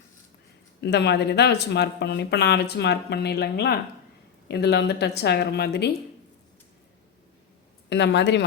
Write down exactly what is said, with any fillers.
இந்த மாதிரி தான் வச்சு மார்க் பண்ணணும். இப்போ நான் வச்சு மார்க் பண்ணேன் இல்லைங்களா, இதில் வந்து டச் ஆகிற மாதிரி இந்த மாதிரி